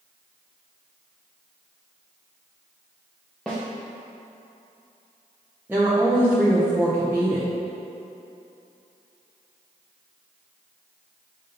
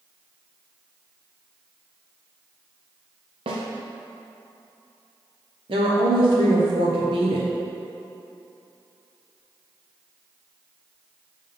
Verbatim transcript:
There are only three or four can beat it.